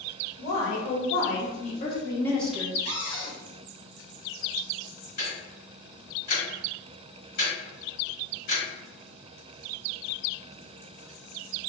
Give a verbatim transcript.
Why, oh why, the earthly minister...